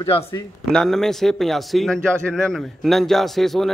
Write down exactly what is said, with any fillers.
पचासी नानवे छे पचासी उनंजा छे निन्यानवे उनंजा छे सौ